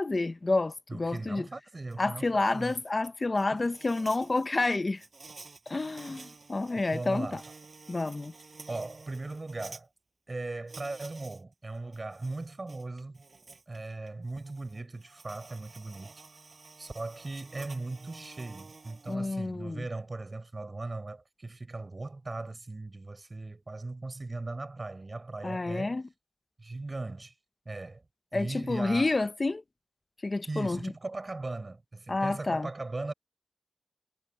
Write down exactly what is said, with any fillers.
fazer, gosto, Do que gosto não disso. fazer, o que As não fazer. ciladas as ciladas que eu não vou cair. Ai, ai, Vamos então tá, lá. vamos. Ó, primeiro lugar, eh, Praia do Morro. É um lugar muito famoso, é muito bonito, de fato, é muito bonito. Só que é muito cheio. Então, assim, no Hum, verão, por exemplo, final do ano, é uma época que fica lotado, assim, de você quase não conseguir andar na praia. E a praia ah, é é? gigante. É. É E, e tipo a, Rio, assim? Fica tipo no isso, Rio? tipo Copacabana. Assim, Ah, pensa tá. Copacabana